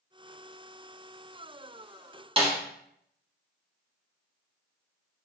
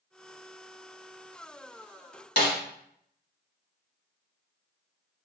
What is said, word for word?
(no speech)